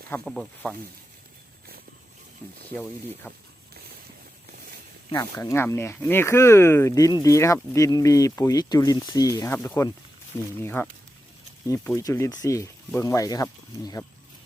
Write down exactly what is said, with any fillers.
ภาพมาเบิกฟังเขียวอีดีครับงามกับงามเนี่ยนี่คือดินดีนะครับดินมีปุ๋ยจุลินทรีย์นะครับทุกคนนี่นี่ครับมีปุ๋ยจุลินทรีย์เบิ่งไหวนะครับนี่ครับ